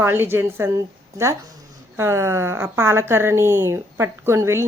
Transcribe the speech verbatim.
colony gents అంతా ఆ పాలకర్రని పట్టుకొని వెళ్ళి